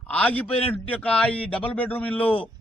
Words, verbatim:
ఆగిపోయిన యొక్క ఈ డబుల్ బెడ్రూమ్ ఇల్లు